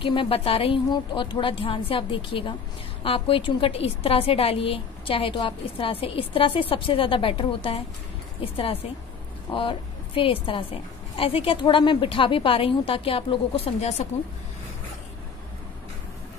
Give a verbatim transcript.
कि मैं बता रही हूँ और थोड़ा ध्यान से आप देखिएगा। आपको ये चुनकट इस तरह से डालिए, चाहे तो आप इस तरह से, इस तरह से सबसे ज्यादा बेटर होता है, इस तरह से, और फिर इस तरह से। ऐसे क्या थोड़ा मैं बिठा भी पा रही हूँ ताकि आप लोगों को समझा सकूं।